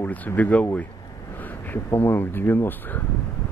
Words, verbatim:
Улица Беговой. Еще, по-моему, в девяностых.